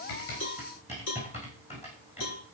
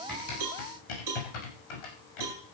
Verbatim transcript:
(no speech)